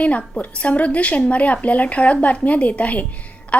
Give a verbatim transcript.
नागपूर समृद्धी शेनमारे आपल्याला ठळक बातम्या देत आहे।